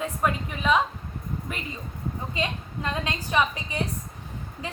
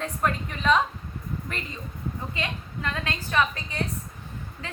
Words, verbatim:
this particular video. Okay, now the next topic is